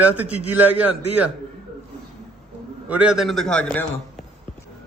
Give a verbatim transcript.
ਤੇ ਚੀਜ਼ੀ ਲੈ ਕੇ ਆਂਦੀ ਆ ਉਹਦੇ ਤੈਨੂੰ ਦਿਖਾ ਕੇ ਲਿਆਵਾਂ